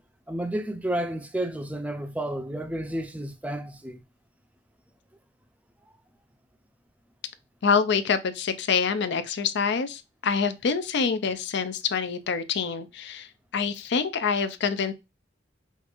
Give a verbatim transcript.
I'm addicted to writing schedules I never follow. The organization is fantasy. I'll wake up at six a m and exercise. I have been saying this since twenty thirteen. I think I have convinced